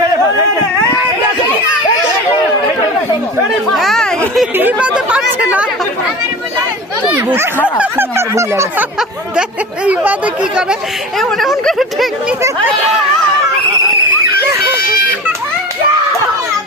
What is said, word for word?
কি করে এমন এমন করে টেকনিক